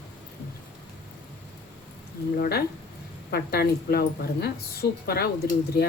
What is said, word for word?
நம்மளோட பட்டாணி புலாவ் பாருங்கள், சூப்பராக உதிரி உதிரியாக